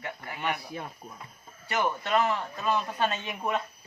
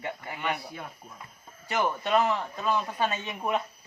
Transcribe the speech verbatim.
Enggak enggak masih aku. Cuk, tolong tolong pesan aja yang ku lah.